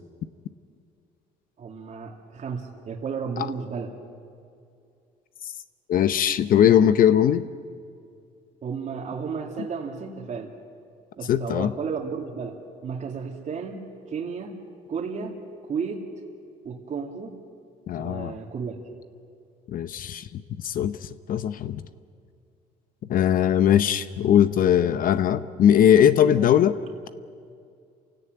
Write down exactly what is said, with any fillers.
هم خمسه، يا كوالا رامبول مش بلد. ماشي، طب ايه هما كده قولهم لي؟ هم او هم تصدق هم ستة فعلا، بس ستة، هو اه. كوالالمبور مش بلد. هم كازاخستان، كينيا، كوريا، كويت، والكونغو، اه وكرواتيا. ماشي، بس قلت ستة صح انت. آه ماشي، قول طيب. انا م- ايه إيه طب الدولة